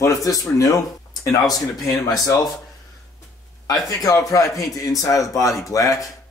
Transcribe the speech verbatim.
But if this were new and I was going to paint it myself, I think I would probably paint the inside of the body black